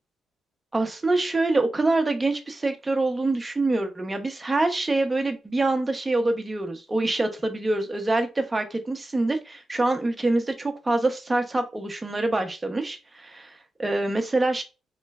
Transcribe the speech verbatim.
Aslında şöyle, o kadar da genç bir sektör olduğunu düşünmüyorum. Ya, biz her şeye böyle bir anda şey olabiliyoruz, o işe atılabiliyoruz. Özellikle fark etmişsindir, şu an ülkemizde çok fazla startup oluşumları başlamış. Eee, mesela ş